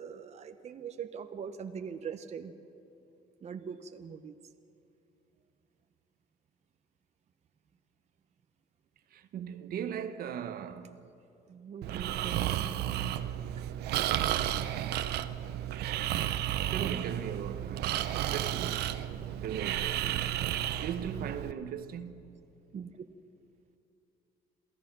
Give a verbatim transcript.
Uh, I think we should talk about something interesting, not books or movies. D- do you like uh, What do you think? tell me tell me about uh, which books do you like reading? Do you still find them interesting?